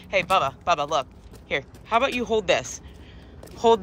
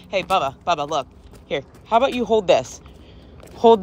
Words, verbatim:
Hey, Bubba, Bubba, look. Here, how about you hold this? Hold